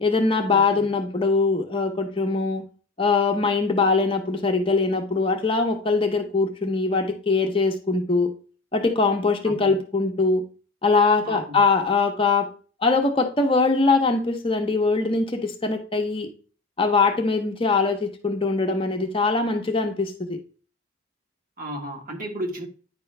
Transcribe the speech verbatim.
ఏదన్నా బాధున్నప్పుడు ఆహ్, కొంచెము ఆహ్, మైండ్ బాలేనప్పుడు, సరిగ్గా లేనప్పుడు అట్లా మొక్కల దగ్గర కూర్చొని వాటికి కేర్ చేసుకుంటూ, వాటికి కాంపోస్టింగ్ అవును. కలుపుకుంటూ అలాగా అవును. ఆహ్, ఆహ్, ఒక అదొక కొత్త వరల్డ్‌లాగా అనిపిస్తదండి. ఈ వరల్డ్ నుంచి డిస్కనెక్ట్ అయ్యి, ఆ వాటి మీద నుంచి ఆలోచించుకుంటూ ఉండడం అనేది చాలా మంచిగా అనిపిస్తది. ఆహా! అంటే ఇప్పుడు చిన్